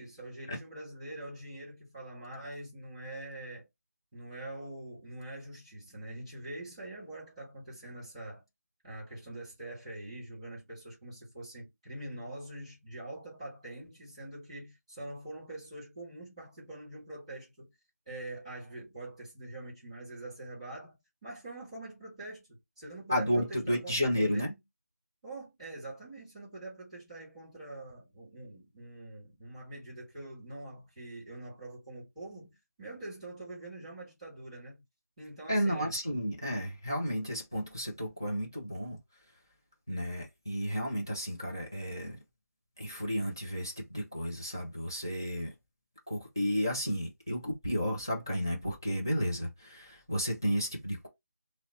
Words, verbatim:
isso, é o jeitinho brasileiro, é o dinheiro que fala mais, não é, não é, o, não é a justiça, né? A gente vê isso aí agora que está acontecendo, essa, a questão do S T F aí, julgando as pessoas como se fossem criminosos de alta patente, sendo que só não foram pessoas comuns participando de um protesto, é, às vezes, pode ter sido realmente mais exacerbado, mas foi uma forma de protesto. Você não pode ah, do, do oito de janeiro, né? Oh, é, exatamente. Se eu não puder protestar aí contra um, um, uma medida que eu, não, que eu não aprovo como povo, meu Deus, então eu estou vivendo já uma ditadura, né? Então, é, assim... não, assim, é, realmente esse ponto que você tocou é muito bom, né? E realmente, assim, cara, é, é infuriante ver esse tipo de coisa, sabe? Você... E, assim, eu, o pior, sabe, Kainan, é porque, beleza, você tem esse tipo de